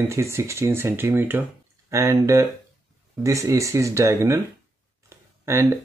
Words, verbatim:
length is sixteen centimeter, and uh, this A C is diagonal, and